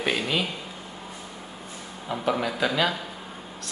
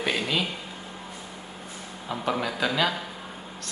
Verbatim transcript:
Ini amper meternya